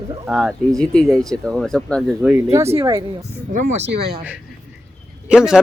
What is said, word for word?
હા તે જીતી જાય છે તો હવે સપના જો જોઈ લઈએ. તો સિવાય રહ્યો રમો સિવાય યાર કેમ સર